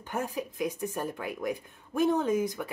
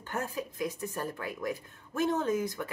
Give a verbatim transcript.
Perfect fist to celebrate with. Win or lose, we're